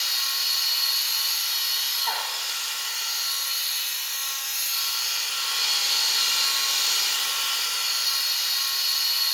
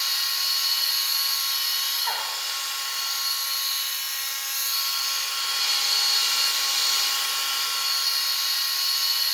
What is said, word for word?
(no speech)